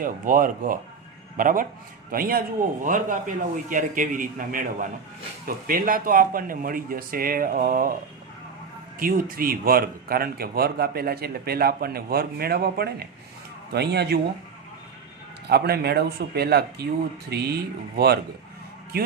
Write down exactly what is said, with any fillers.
વર્ગ, બરાબર. તો અહીંયા જુઓ વર્ગ આપેલા હોય ત્યારે કેવી રીતના મેળવવાનો, તો પહેલાં તો આપણને મળી જશે ક્યુ થ્રી વર્ગ, કારણ કે વર્ગ આપેલા છે એટલે પહેલાં આપણને વર્ગ મેળવવા પડે ને. તો અહીંયા જુઓ આપણે મેળવશું પહેલાં ક્યુ થ્રી વર્ગ.